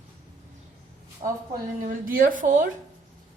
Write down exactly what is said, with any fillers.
Of করে নেবেন। Deer four